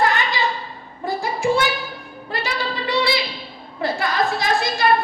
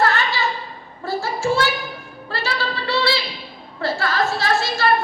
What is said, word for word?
Saatnya mereka cuek, mereka gak peduli, mereka asing-asingkan